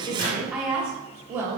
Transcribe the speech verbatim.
I asked. Well,